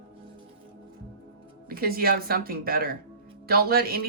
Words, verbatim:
because you have something better. Don't let any